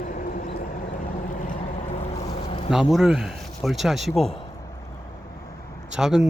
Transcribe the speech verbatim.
나무를 벌채하시고 작은